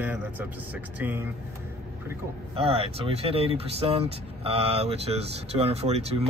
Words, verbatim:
and that's up to sixteen. Pretty cool. All right, so we've hit eighty percent, uh, which is two hundred forty-two